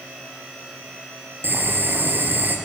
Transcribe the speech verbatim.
(no speech)